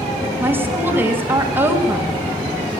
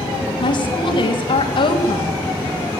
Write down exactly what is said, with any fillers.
My school days are over.